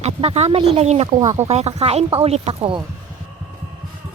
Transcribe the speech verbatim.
At baka mali lang yung nakuha ko kaya kakain pa ulit ako.